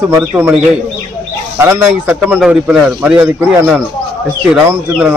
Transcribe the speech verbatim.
மருத்துவமனையை அறந்தாங்கி சட்டமன்ற உறுப்பினர் மரியாதைக்குரிய அண்ணன் எஸ் டி ராமச்சந்திரன்